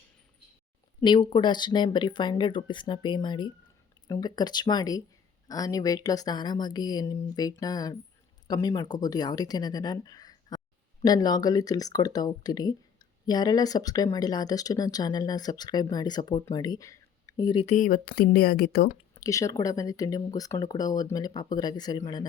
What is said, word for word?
ನೀವು ಕೂಡ ಅಷ್ಟೇ ಬರೀ ಫೈವ್ ಹಂಡ್ರೆಡ್ ರುಪೀಸ್ನ ಪೇ ಮಾಡಿ ಅಂದರೆ ಖರ್ಚು ಮಾಡಿ ನೀವು ವೆಯ್ಟ್ ಲಾಸ್ನ ಆರಾಮಾಗಿ ನಿಮ್ಮ ವೆಯ್ಟ್ನ ಕಮ್ಮಿ ಮಾಡ್ಕೋಬೋದು. ಯಾವ ರೀತಿ ಅನ್ನೋದನ್ನು ನಾನು ಲಾಗಲ್ಲಿ ತಿಳಿಸ್ಕೊಡ್ತಾ ಹೋಗ್ತೀನಿ. ಯಾರೆಲ್ಲ ಸಬ್ಸ್ಕ್ರೈಬ್ ಮಾಡಿಲ್ಲ ಆದಷ್ಟು ನನ್ನ ಚಾನಲ್ನ ಸಬ್ಸ್ಕ್ರೈಬ್ ಮಾಡಿ ಸಪೋರ್ಟ್ ಮಾಡಿ. ಈ ರೀತಿ ಇವತ್ತು ತಿಂಡಿ ಆಗಿತ್ತು. ಕಿಶೋರ್ ಕೂಡ ಬಂದು ತಿಂಡಿ ಮುಗಿಸ್ಕೊಂಡು ಕೂಡ ಹೋದ್ಮೇಲೆ ಪಾಪಗೆ ರಾಗಿ ಸರಿ ಮಾಡೋಣ